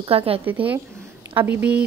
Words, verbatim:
का कहते थे, अभी भी